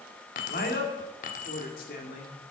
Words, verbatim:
Line up, ordered Stanley.